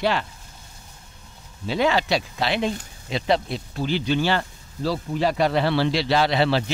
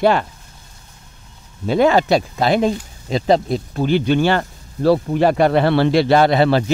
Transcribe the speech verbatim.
क्या मिले आज तक? काहे नहीं? तब पूरी दुनिया लोग पूजा कर रहे हैं, मंदिर जा रहे हैं, मस्जिद